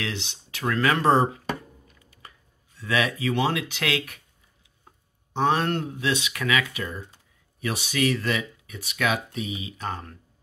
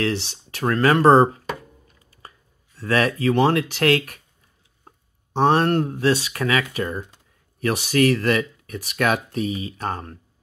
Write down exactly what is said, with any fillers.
is to remember that you want to take on this connector, you'll see that it's got the um,